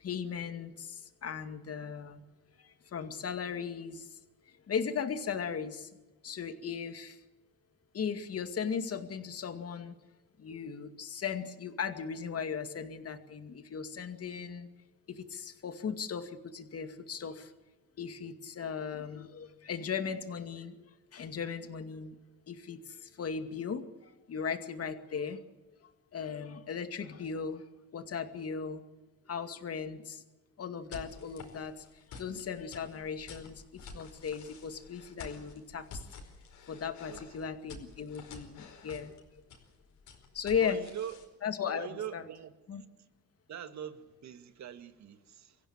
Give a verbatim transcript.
payments and uh, from salaries, basically salaries. So if if you're sending something to someone, you send you add the reason why you are sending that thing. If you're sending, if it's for food stuff, you put it there, food stuff. If it's um, enjoyment money, enjoyment money. If it's for a bill, you write it right there. Um, electric bill, water bill, house rent, all of that, all of that. Don't send without narrations. If not, there is a possibility that you will be taxed for that particular thing. It will be, yeah. So But yeah, you know, that's what I but you know, understand. that's not basically it.